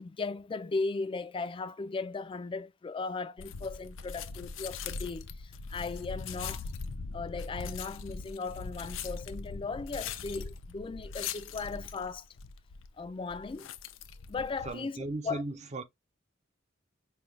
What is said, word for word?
get the day, like I have to get the one hundred pro- uh, one hundred percent productivity of the day. I am not uh, like I am not missing out on one percent and all. Yes, they do need, uh, require a fast uh, morning, but at least Sometimes what. in fa-